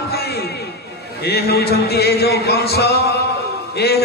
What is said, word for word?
ए हेउछन्ती ए जो कंस ए